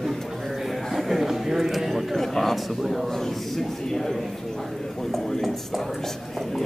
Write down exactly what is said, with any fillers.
What could possibly go wrong? one point one eight stars.